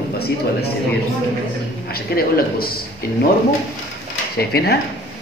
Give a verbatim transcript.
بسيط ولا سيفير؟ عشان كده يقول لك بص النورمو شايفينها